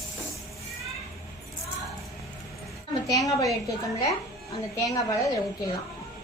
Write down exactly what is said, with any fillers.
நம்ம தேங்காய் பால் எடுத்து வச்சோம்ல, அந்த தேங்காய் பாலை இதில் ஊற்றிடலாம்.